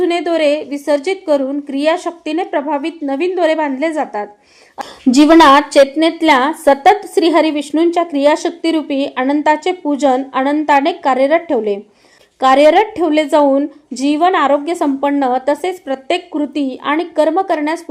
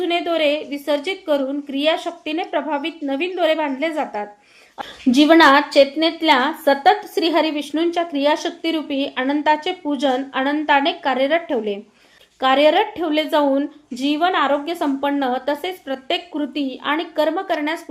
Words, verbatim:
जुने दोरे विसर्जित करून क्रियाशक्तीने प्रभावित नवीन दोरे बांधले जातात. जीवनात चेतनेतल्या सतत श्रीहरी विष्णूंच्या क्रियाशक्ती रूपी अनंताचे पूजन अनंताने कार्यरत ठेवले. कार्यरत ठेवले जाऊन जीवन आरोग्य संपन्न तसेच प्रत्येक कृती आणि कर्म करण्यास